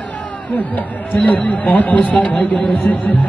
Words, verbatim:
चलिए बहुत पुरस्कार भाई की तरफ से।